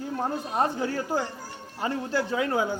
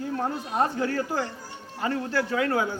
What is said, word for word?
की माणूस आज घरी येतोय आणि उद्या जॉईन व्हायला